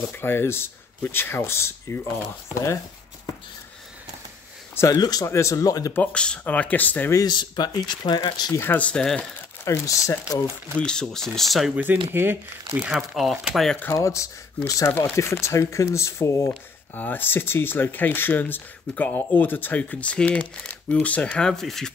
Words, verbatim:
the players which house you are there. So it looks like there's a lot in the box, and I guess there is, but each player actually has their own set of resources. So within here we have our player cards. We also have our different tokens for uh, cities, locations. We've got our order tokens here. We also have, if you've